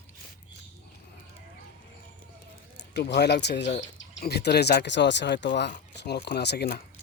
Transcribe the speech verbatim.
একটু ভয় লাগছে, ভিতরে যা কিছু আছে হয়তো বা সংরক্ষণ আছে কিনা।